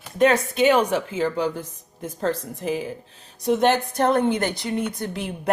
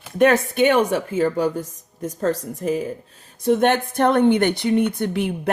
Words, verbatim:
there are scales up here above this, this person's head. So that's telling me that you need to be